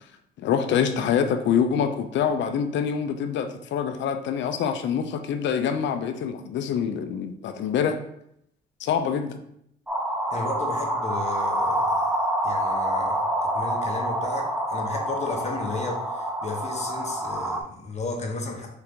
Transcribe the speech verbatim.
رحت عشت حياتك ويومك وبتاع، وبعدين تاني يوم بتبدأ تتفرج الحلقة التانية أصلا عشان مخك يبدأ يجمع بقية الأحداث ال- ال- بتاعت امبارح. صعبة جدا. انا برضو بحب آه، يعني على تكمله الكلام بتاعك، انا بحب برضو الافلام اللي هي بيبقى فيه سنس، اللي هو كان مثلا